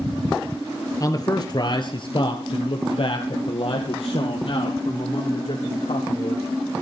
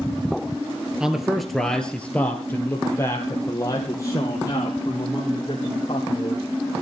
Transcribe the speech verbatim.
On the first rise, he stopped and looked back at the light that shone out from among the dripping cottonwood.